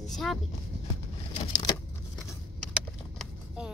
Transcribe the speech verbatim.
He's happy.